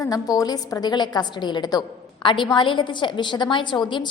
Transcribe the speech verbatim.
നിന്നും പോലീസ് പ്രതികളെ കസ്റ്റഡിയിലെടുത്തു. അടിമാലിയിലെത്തിച്ച് വിശദമായി ചോദ്യം